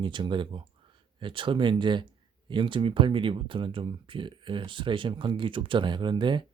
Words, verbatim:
증가되고, 처음에 이제 영 점 이팔 밀리미터부터는 좀 스트라이션 간격이 좁잖아요. 그런데